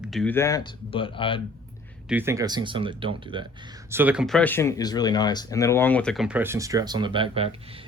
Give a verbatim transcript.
do that, but I do think I've seen some that don't do that. So the compression is really nice. And then along with the compression straps on the backpack,